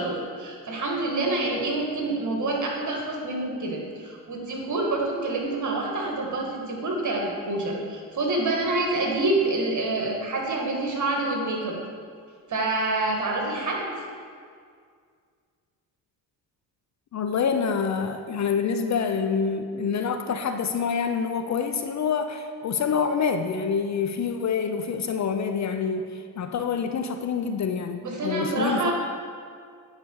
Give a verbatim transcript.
فالحمد لله أنا يعني إيه، ممكن موضوع الأكل ده أخلص منّه كده. والديكور برضه اتكلّمت مع واحدة هتضبّط لي الديكور بتاع الكوشة، فضل بقى إن أنا عايزة أجيب ال آآ حد يعمل لي شعري والmakeup، فتعرفي حد؟ والله أنا يعني بالنسبة لل إن أنا أكتر حد أسمعه يعني إن هو كويس اللي هو أسامة وعماد، يعني في وائل وفي أسامة وعماد، يعني يعتبر الاتنين شاطرين جدًا يعني بُصّي أنا ومشهورين ف بصراحة